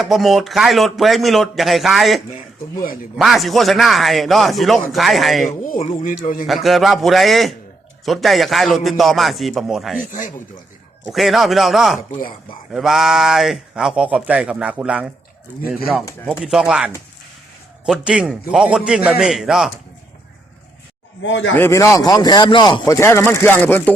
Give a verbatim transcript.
โปรโมทขายรถเพื่อให้มีรถอยากให้ขายมาสิโฆษณาให้เนาะสิลงขายให้ถ้าเกิดว่าผู้ใดสนใจอยากขายรถติดต่อมาสิโปรโมทให้โอเคเนาะพี่น้องเนาะบ๊ายบายเอาขอขอบใจคำนาคุณลังนี่พี่น้องพบกินซองล้านคนจริงขอคนจริงแบบนี้เนาะนี่พี่น้องของแถมเนาะขอแถมน้ำมันเครื่องเพิ่น